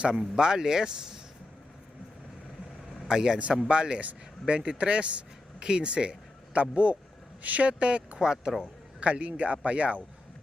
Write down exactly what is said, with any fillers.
Zambales. Ayan, Zambales, twenty-tres fifteen. Tabuk, seven four. Kalinga, Apayao,